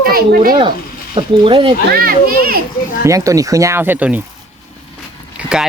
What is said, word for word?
ตะปูเด้อตะปูได้ในตัวยังตัวนี้คือยาวใช่ตัวนี้คือกลาย